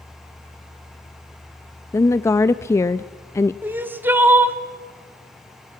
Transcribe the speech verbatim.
Then the guard appeared, and "Please don't!"